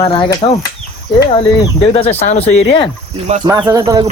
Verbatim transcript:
आएका छौँ ए अलि देख्दा चाहिँ सानो छ एरिया माछा चाहिँ तपाईँको